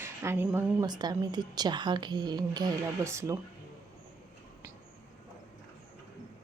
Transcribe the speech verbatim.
आणि मग मस्त आम्ही ते चहा घे घ्यायला बसलो.